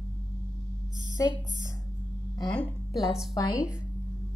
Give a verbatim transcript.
six and plus five,